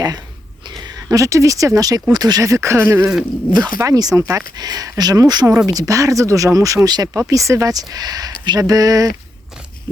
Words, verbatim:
No rzeczywiście w naszej kulturze wychowani są tak, że muszą robić bardzo dużo, muszą się popisywać, żeby